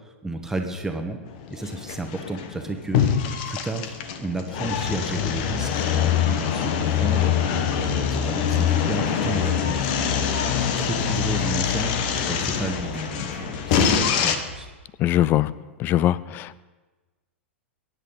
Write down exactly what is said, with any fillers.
on montrera différemment et ça, ça f c'est important. Ça fait que plus tard, on apprend aussi à gérer les risques, à se comprendre, heu, et cetera. C'est hyper important de trop couvrir un enfant, heu, c'est pas lui c'est pas la bonne chose. Je vois, je vois.